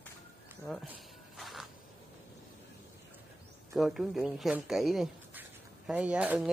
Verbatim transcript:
Đó. Cô chú chị xem kỹ đi, thấy giá ưng